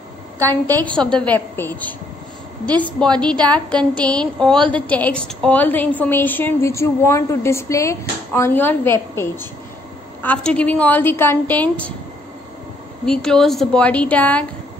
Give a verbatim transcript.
Context of the web page. This body tag contains all the text, all the information which you want to display on your web page. After giving all the content, we close the body tag.